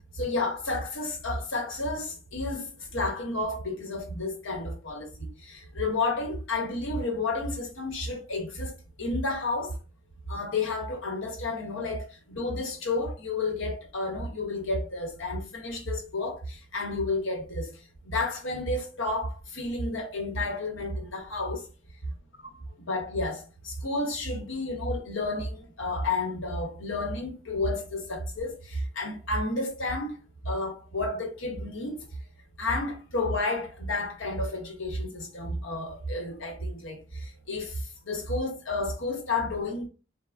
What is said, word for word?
So yeah, success uh, success is slacking off because of this kind of policy. Rewarding, I believe, rewarding system should exist in the house. Uh, they have to understand, you know, like, do this chore, you will get, uh, no, you will get this, and finish this work, and you will get this. That's when they stop feeling the entitlement in the house. But yes, schools should be, you know, learning uh, and uh, learning towards the success, and understand uh, what the kid needs, and provide that kind of education system. uh, uh, I think, like, if the schools uh, schools start doing